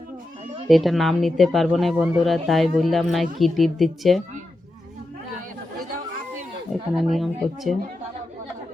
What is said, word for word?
তো এটা নাম নিতে পারবো না বন্ধুরা, তাই বললাম না কি টিপ দিচ্ছে, এখানে নিয়ম করছে।